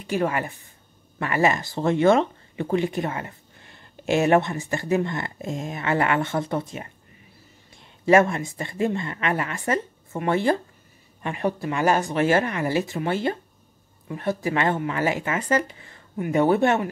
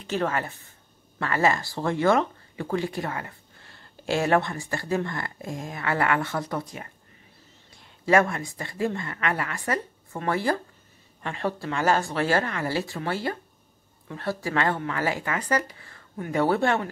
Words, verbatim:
كيلو علف، معلقة صغيرة لكل كيلو علف آه لو هنستخدمها آه على على خلطات. يعني لو هنستخدمها على عسل في مية هنحط معلقة صغيرة على لتر مية ونحط معاهم معلقة عسل وندوبها